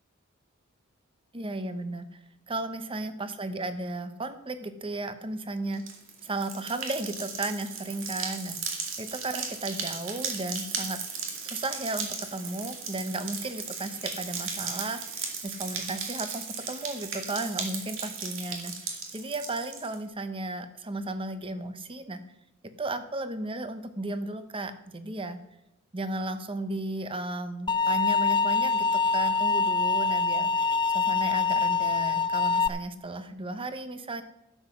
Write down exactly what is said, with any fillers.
Iya iya bener. Kalau misalnya pas lagi ada konflik gitu ya, atau misalnya salah paham deh gitu kan, yang sering kan. Nah, itu karena kita jauh dan sangat susah ya untuk ketemu dan nggak mungkin gitu kan setiap ada masalah, miskomunikasi harus langsung ketemu gitu kan, nggak mungkin pastinya. Nah, jadi ya paling kalau misalnya sama-sama lagi emosi, nah itu aku lebih milih untuk diam dulu Kak. Jadi ya jangan langsung di, mmm, tanya banyak-banyak gitu kan, tunggu dulu, nah biar suasananya agak reda. Kalau misalnya setelah dua hari misal